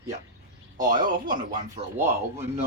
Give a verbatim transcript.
Yeah. Oh, I've wanted one for a while.